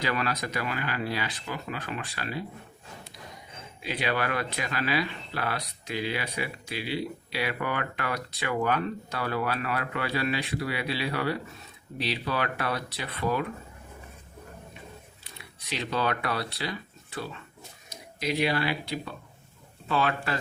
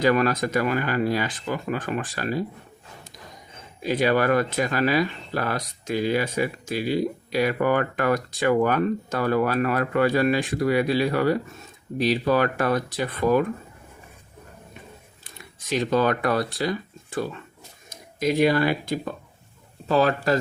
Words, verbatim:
যেমন আছে তেমন এখানে নিয়ে আসবো, কোনো সমস্যা নেই। এই যে আবার হচ্ছে এখানে প্লাস থ্রি আছে, থ্রি এর পাওয়ারটা হচ্ছে ওয়ান, তাহলে ওয়ান নেওয়ার প্রয়োজন নেই, শুধু এ দিলেই হবে। বির পাওয়ারটা হচ্ছে ফোর, সির পাওয়ারটা হচ্ছে টু। এই যে এখানে একটি পাওয়ারটা